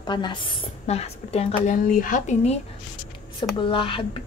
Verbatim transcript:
panas. Nah, seperti yang kalian lihat ini sebelah